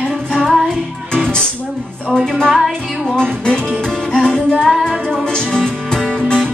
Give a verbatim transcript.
Swim with all your might, you wanna make it out alive, don't you?